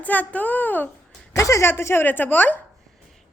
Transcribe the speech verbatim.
जातो. कशा जातो शौर्याचा बॉल?